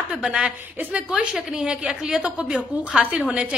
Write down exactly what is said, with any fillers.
पे बना है, इसमें कोई शक नहीं है कि अक़लियतों को भी हकूक हासिल होने चाहिए।